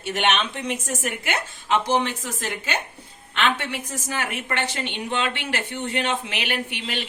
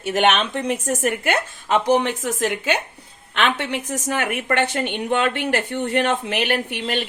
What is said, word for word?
இதுல ஆம்பி மிக்சஸ் இருக்கு, அப்போ மிக்சஸ் இருக்கு. Amphi mixes na reproduction involving the fusion of male and female